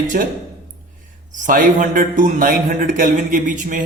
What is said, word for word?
Five hundred to nine hundred kelvin के बीच में है।